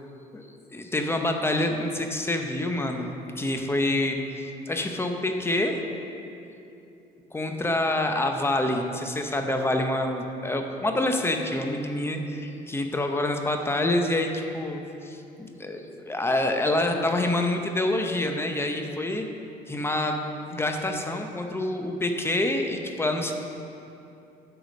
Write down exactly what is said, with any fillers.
Teve uma batalha, não sei se você viu, mano, que foi. Acho que foi o P Q contra a Vale. Não sei se você sabe, a Vale é uma, é uma adolescente, uma menininha que entrou agora nas batalhas e aí, tipo, a- ela tava rimando muita ideologia, né? E aí foi rimar gastação contra o P Q e, tipo, ela não,